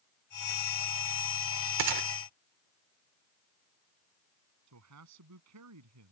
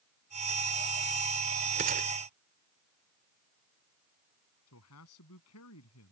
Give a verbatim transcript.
So Hassebu carried him